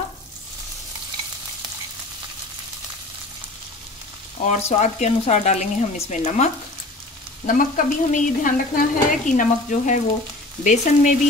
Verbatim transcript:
और स्वाद के अनुसार डालेंगे हम इसमें नमक। नमक का भी हमें ये ध्यान रखना है कि नमक जो है वो बेसन में भी